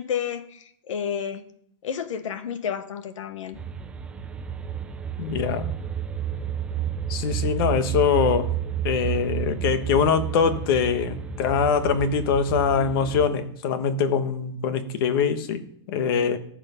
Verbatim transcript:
eh, eso te transmite bastante también. Ya. Sí, sí, no, eso, eh, que, que un autor te, te haga transmitir todas esas emociones solamente con, con escribir, sí. Eh,